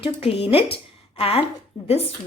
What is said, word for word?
to clean it, and this